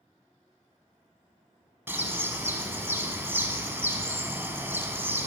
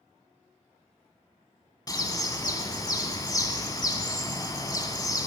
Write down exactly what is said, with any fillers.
(no speech)